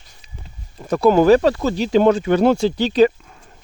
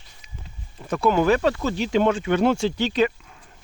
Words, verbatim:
В такому випадку діти можуть вернутися тільки